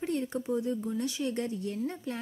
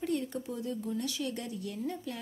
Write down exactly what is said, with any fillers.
அப்படி இருக்க போது குணசேகர் என்ன பிளான்